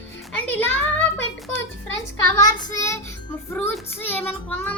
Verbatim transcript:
And ఇలా పెట్టుకోవచ్చు friends. Covers, fruits ఏమైనా కొన్నాం